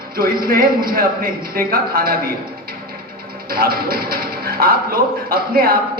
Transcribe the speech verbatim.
जो इसने मुझे अपने हिस्से का खाना दिया। आप लोग आप लोग अपने आप